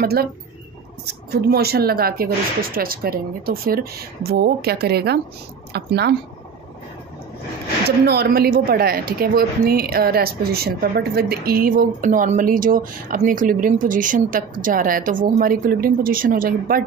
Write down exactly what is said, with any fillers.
मतलब खुद मोशन लगा के अगर इसको स्ट्रेच करेंगे तो फिर वो क्या करेगा, अपना जब नॉर्मली वो पड़ा है, ठीक है, वो अपनी रेस्ट पोजीशन पर, बट विद ई वो नॉर्मली जो अपनी इक्विलिब्रियम पोजीशन तक जा रहा है तो वो हमारी इक्विलिब्रियम पोजीशन हो जाएगी। बट